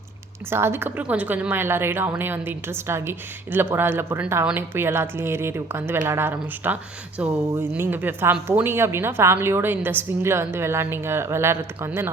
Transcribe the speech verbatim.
So அதுக்கப்புறம் கொஞ்சம் கொஞ்சமாக எல்லா ரைடும் அவனே வந்து இன்ட்ரெஸ்ட் ஆகி இதில் போகிறான் அதில் போகிறேன்ட்டு அவனே போய் எல்லாத்துலேயும் ஏறி ஏறி உட்காந்து விளையாட ஆரம்பிச்சிட்டான். ஸோ நீங்கள் ஃபேம் போனீங்க அப்படின்னா ஃபேமிலியோடு இந்த ஸ்விங்கில் வந்து விளாட்னீங்க விளையாடுறதுக்கு வந்து